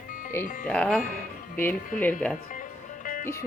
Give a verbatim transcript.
এইটা বেল ফুলের গাছ।